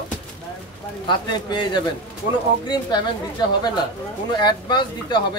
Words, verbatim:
হাতে পেয়ে যাবেন। কোনো অগ্রিম পেমেন্ট দিতে হবে না, কোনো অ্যাডভান্স দিতে হবে